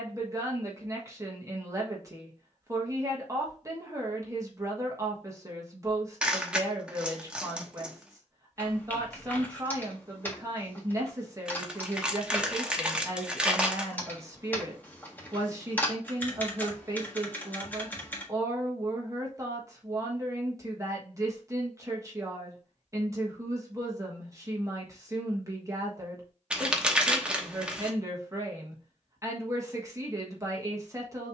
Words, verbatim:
had begun the connection in levity, for he had often heard his brother officers boast of their village conquests, and thought some triumph of the kind necessary to his reputation as a man of spirit. Was she thinking of her faithless lover, or were her thoughts wandering to that distant churchyard, into whose bosom she might soon be gathered, if shaking her tender frame, and were succeeded by a settled